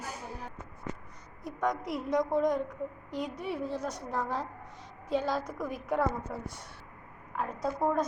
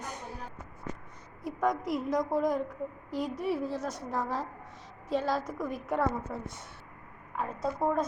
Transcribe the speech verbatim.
இப்போ வந்து இந்த கூட இருக்குது, இது இவங்க தான் சொன்னாங்க. இது எல்லாத்துக்கும் விற்கிறாங்க ஃப்ரெண்ட்ஸ். அடுத்த கூட